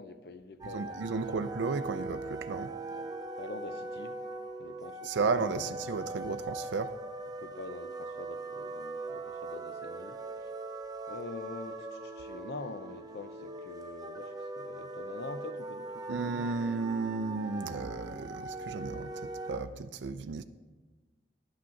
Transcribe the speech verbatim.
Il est pas, il est pas... Ils, ont, ils ont de quoi le pleurer quand il va plus être là. À Landa City, je pense. C'est vrai, Landa City, ouais, très gros transfert. On peut pas dans les transferts de la décennie. Euh, il y en a, hein. Le problème c'est que. T'en as un en tête ou pas du tout? Hum, euh, Est-ce que j'en ai en tête? Bah, peut-être Vinicius.